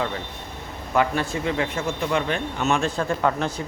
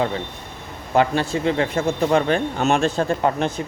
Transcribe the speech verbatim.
পারবেন, পার্টনারশিপে ব্যবসা করতে পারবেন। আমাদের সাথে পার্টনারশিপ